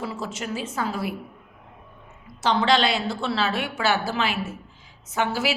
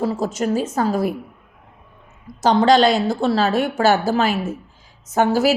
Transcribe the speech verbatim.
కూర్చుంది సంఘవి. తమ్ముడు అలా ఎందుకున్నాడు ఇప్పుడు అర్థమైంది. సంఘవి